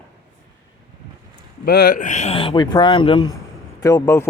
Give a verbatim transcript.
But we primed them, filled both